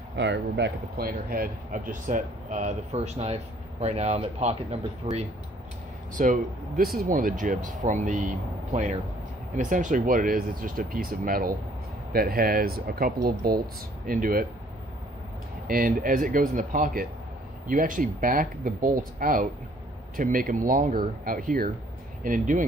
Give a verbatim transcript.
Alright, we're back at the planer head. I've just set uh, the first knife. Right now I'm at pocket number three. So this is one of the jibs from the planer. And essentially what it is, it's just a piece of metal that has a couple of bolts into it. And as it goes in the pocket, you actually back the bolts out to make them longer out here. And in doing